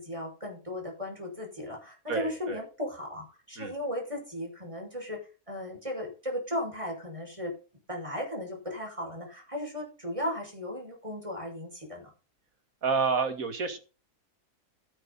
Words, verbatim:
自己要更多地关注自己了。那这个对对。睡眠不好啊，是嗯。因为自己可能就是，呃，这个这个状态可能是本来可能就不太好了呢？还是说主要还是由于工作而引起的呢？呃，有些时